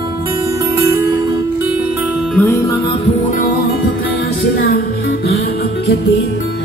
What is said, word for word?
May mga puno pa kaya silang aakyatin